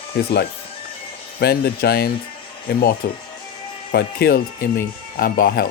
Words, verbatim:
his life. Fen the giant immortal, but killed Imi and Bahel.